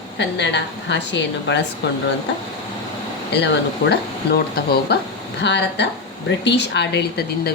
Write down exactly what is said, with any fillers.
ಕನ್ನಡ ಭಾಷೆಯನ್ನು ಬಳಸ್ಕೊಂಡ್ರು ಅಂತ ಎಲ್ಲವನ್ನು ಕೂಡ ನೋಡ್ತಾ ಹೋಗುವ. ಭಾರತ ಬ್ರಿಟಿಷ್ ಆಡಳಿತದಿಂದ